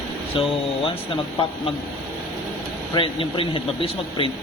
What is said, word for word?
So once na mag-pop, mag print yung print head, mabilis mag-print,